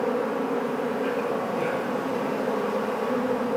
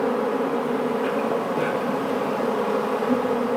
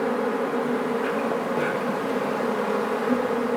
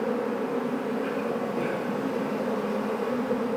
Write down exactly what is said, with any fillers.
(no speech)